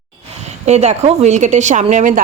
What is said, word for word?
এই দেখো হুইল গেটের সামনে আমি